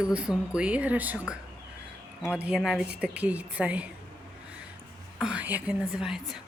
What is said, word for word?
Цілу сумку іграшок. От є навіть такий цей, о, як він називається?